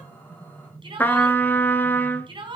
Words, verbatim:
Get off! Get off!